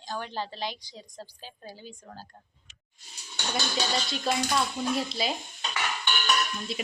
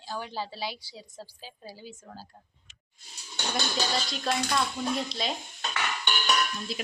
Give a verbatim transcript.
आवडला तर like share subscribe करायला विसरू नका. बघा इथे आता चिकन टाकून घेतलंय. तिकडे